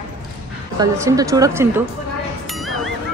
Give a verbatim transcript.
చింటూ చూడకు చింటూ